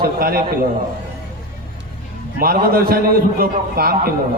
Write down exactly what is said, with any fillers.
सहकार्य केलं, मार्गदर्शनाने सुद्धा काम केलं.